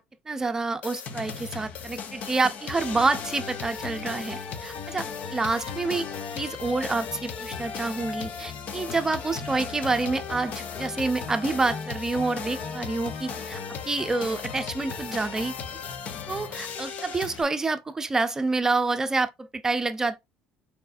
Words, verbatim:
इतना ज़्यादा उस टॉय के साथ कनेक्टेड थे, आपकी हर बात से पता चल रहा है। अच्छा, लास्ट में मैं एक चीज़ और आपसे पूछना चाहूँगी कि जब आप उस टॉय के बारे में आज जैसे मैं अभी बात कर रही हूँ और देख पा रही हूँ कि आपकी अटैचमेंट कुछ ज़्यादा ही थी, तो अ, कभी उस टॉय से आपको कुछ लेसन मिला हो, जैसे आपको पिटाई लग जाती